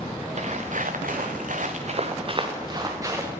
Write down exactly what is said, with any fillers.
(no speech)